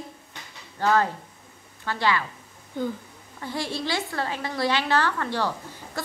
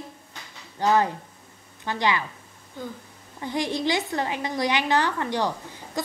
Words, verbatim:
Rồi, con chào. Ừ. Hey English là anh đang người Anh đó, khoan vô.